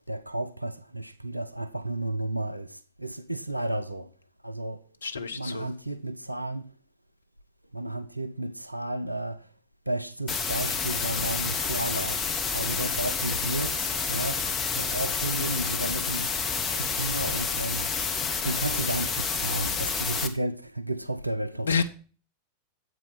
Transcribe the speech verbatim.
der Kaufpreis eines Spielers einfach nur eine Nummer ist. Ist, ist leider so. Also Stimme ich man zu. hantiert mit Zahlen, man hantiert mit Zahlen, äh, bestes Beispiel. Wie viel Geld gibt es auf der Welt?